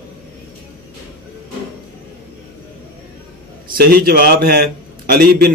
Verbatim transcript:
सही जवाब है अली बिन